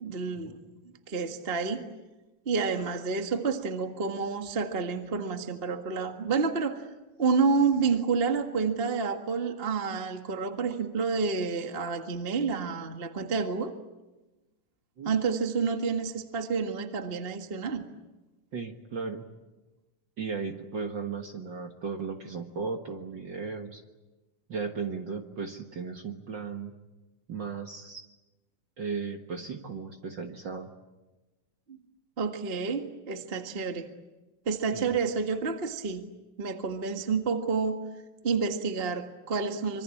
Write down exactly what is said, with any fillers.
del que está ahí. Y además de eso, pues tengo cómo sacar la información para otro lado. Bueno, pero uno vincula la cuenta de Apple al correo, por ejemplo, de a Gmail, a la cuenta de Google. Ah, entonces uno tiene ese espacio de nube también adicional. Sí, claro. Y ahí tú puedes almacenar todo lo que son fotos, videos, ya dependiendo, pues si tienes un plan más, eh, pues sí, como especializado. Ok, está chévere. Está Sí. chévere eso. Yo creo que sí. Me convence un poco investigar cuáles son los